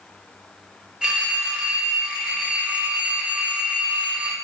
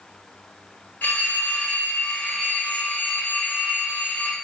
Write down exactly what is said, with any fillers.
(no speech)